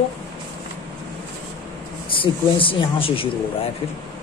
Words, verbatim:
sequence यहाँ से शुरू हो रहा है फिर